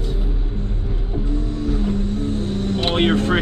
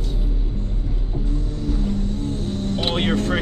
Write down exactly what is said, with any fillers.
all your fresh